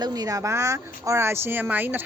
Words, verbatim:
လုပ်နေတာပါအော်ရာရှင်အမကြီး